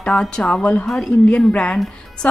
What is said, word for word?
चावल, हर Indian brand